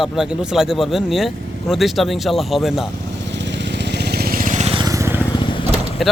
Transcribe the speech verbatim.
আপনারা কিন্তু চালাতে পারবেন, নিয়ে কোনো ডিস্টার্ব ইনশাল্লাহ হবে না।